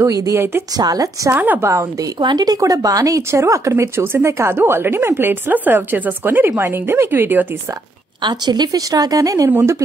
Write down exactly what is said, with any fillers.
ఇది అయితే చాలా చాలా బాగుంది. క్వాంటిటీ కూడా బాగానే ఇచ్చారు. అక్కడ మీరు చూసిందే కాదు, ఆల్రెడీ మేము ప్లేట్స్ లో సర్వ్ చేసేసుకుని రిమైనింగ్ ది మీకు వీడియో తీసా. ఆ చిల్లీ ఫిష్ రాగానే నేను ముందు